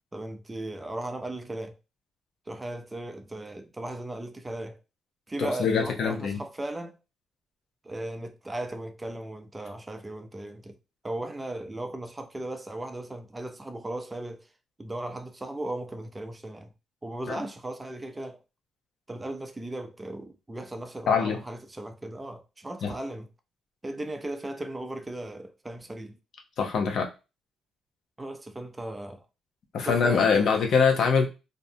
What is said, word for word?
طب انت اروح انا مقلل كلام، تروح هي ت- ت- تلاحظ ان انا قللت كلام، في تقص بقى رجعت واحنا كلام واحنا تاني. اصحاب فعلا، آه، نتعاتب ونتكلم وانت مش عارف ايه وانت ايه وانت ايه، او احنا لو كنا اصحاب كده بس، او واحده مثلا عايزه تصاحبه وخلاص فهي بتدور على حد تصاحبه، او ممكن ما تتكلموش تاني يعني، وما بزعلش خلاص عادي كده كده. انت بتقابل ناس جديده وبت... وبيحصل نفس اتعلم. حاجات شبه كده، اه مش حوار صح. تتعلم. هي الدنيا كده فيها تيرن اوفر كده فاهم، سريع. صح عندك حق. بس فانت فانا تخرج بقى بقى بعد كده اتعامل